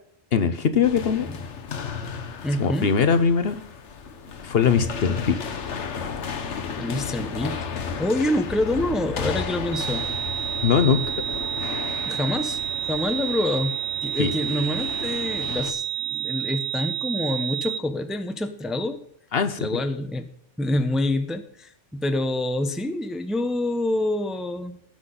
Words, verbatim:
energética que tomé, así como uh-huh. primera, primera, fue la mister Big. mister Big. Oh, yo nunca la tomo, ahora que lo pienso. No, nunca. Jamás, jamás la he probado. Sí. Es que normalmente las están como en muchos copetes, muchos tragos. Ah, ¿sí? La cual es, es muy guita. Pero sí, yo, yo